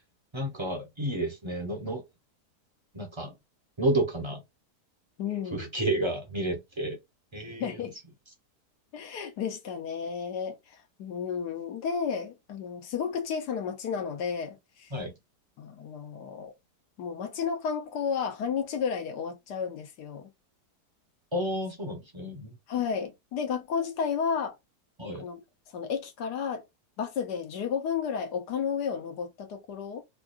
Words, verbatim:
なんかいいですね。ののなんかのどかな風うん。景が見れて、ええ、そうです。でしたね。うん。で、あの、すごく小さな町なので、はい。あの、もう町の観光は半日ぐらいで終わっちゃうんですよ。ああ、そうなんですね。はい。で、学校自体は、はい。あの、その駅からバスでじゅうごふんぐらい丘の上を登ったところ